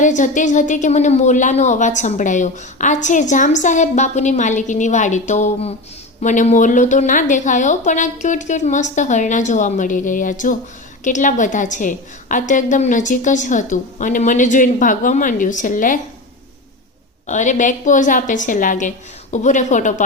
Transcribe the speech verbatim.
જતે જ હતી કે મને મોરલાનો અવાજ સંભળાયો. આ છે જામ સાહેબ બાપુની માલિકીની વાડી. તો મને મોરલો તો ના દેખાયો, પણ આ ક્યુટ ક્યુટ મસ્ત હરણા જોવા મળી ગયા. જો કેટલા બધા છે. આ તો એકદમ નજીક જ હતું અને મને જોઈને ભાગવા માંડ્યું છે. લે, અરે બેક પોઝ આપે છે લાગે. ઊભો રે, ફોટો